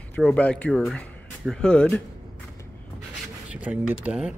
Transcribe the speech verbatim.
throw back your, your hood. See if I can get that.